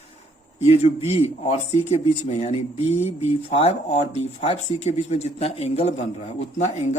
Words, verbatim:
ये जो B और C के बीच में यानी B, बी फाइव और बी फाइव सी के बीच में जितना एंगल बन रहा है उतना एंगल